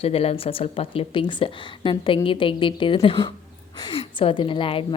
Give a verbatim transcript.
ಇದೆಲ್ಲ ಒಂದು ಸ್ವಲ್ಪ ಸ್ವಲ್ಪ ಕ್ಲಿಪ್ಪಿಂಗ್ಸ್ ನನ್ನ ತಂಗಿ ತೆಗೆದಿಟ್ಟಿದ್ದು ಸೊ ಅದನ್ನೆಲ್ಲ ಆ್ಯಡ್